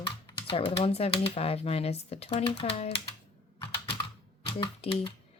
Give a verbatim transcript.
Start with one seventy-five minus the twenty-five, fifty,